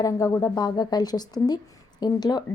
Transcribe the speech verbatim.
రంగా కూడా బాగా కలిసి వస్తుంది. ఇంట్లో